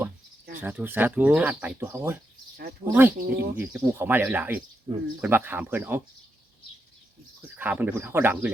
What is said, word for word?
สาธุสาธุธาตุไปตัวโอ้ยสาธุโอ้ยนี่ๆๆปูเขามาแล้วล่ะเอ้ยเพิ่นว่าขามเพิ่นเอ้าขามเพิ่นเป็นผู้เขาดังอยู่